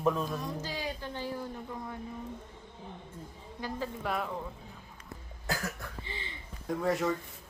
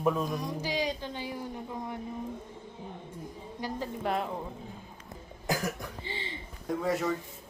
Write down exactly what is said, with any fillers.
Balunan. Hindi, ito na yun. Nagkong ano. Ganda, di ba? Oo. Ito mo yung short.